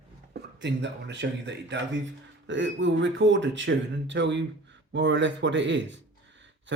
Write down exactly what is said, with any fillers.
thing that I want to show you that it does is that it will record a tune and tell you more or less what it is.